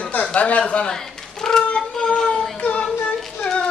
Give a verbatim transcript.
Dame sana.